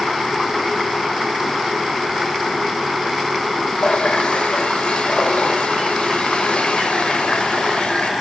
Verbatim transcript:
(no speech)